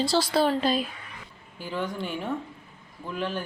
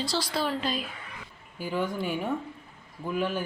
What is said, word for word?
వస్తూ ఉంటాయి. ఈరోజు నేను గుళ్ళలో